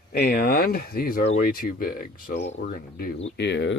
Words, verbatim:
And these are way too big. So what we're going to do is